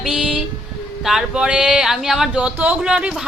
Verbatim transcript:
তারপরে আমি আমার যতগুলো